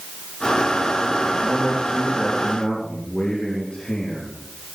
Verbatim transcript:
Almost seems like you're not waving his hand.